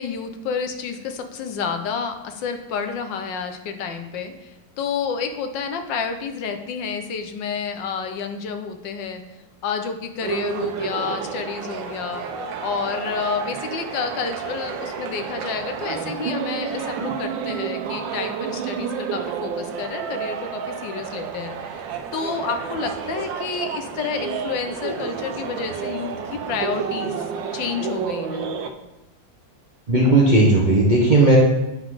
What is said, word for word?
Youth पर इस चीज़ का सबसे ज़्यादा असर पड़ रहा है आज के टाइम पे। तो एक होता है ना, प्रायोरिटीज़ रहती हैं इस एज में, अ, यंग जब होते हैं, अ, जो कि करियर हो गया, स्टडीज़ हो गया, और बेसिकली क कल्चरल उसमें देखा जाएगा तो ऐसे ही हमें सब लोग करते हैं कि एक टाइम पर स्टडीज़ पर काफ़ी फ़ोकस कर रहे हैं, करियर को काफ़ी सीरियस लेते हैं। तो आपको लगता है कि इस तरह इन्फ्लुएंसर कल्चर की वजह से यूथ की प्रायोरिटीज़ चेंज हो गई हैं? बिल्कुल चेंज हो गई। देखिए मैं